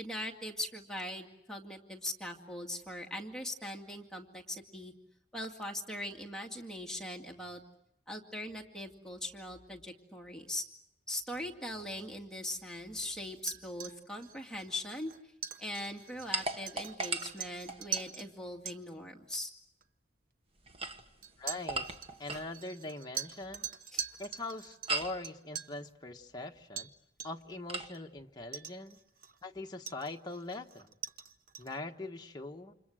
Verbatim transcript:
The narratives provide cognitive scaffolds for understanding complexity while fostering imagination about alternative cultural trajectories. Storytelling, in this sense, shapes both comprehension and proactive engagement with evolving norms. Right. And another dimension is how stories influence perception of emotional intelligence as a societal level. Narratives show